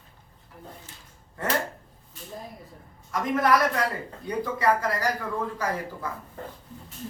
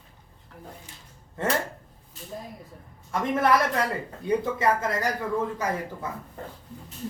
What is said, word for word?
हैं? अभी मिला ले पहले, ये तो क्या करेगा, इसमें रोज का ये तो काम।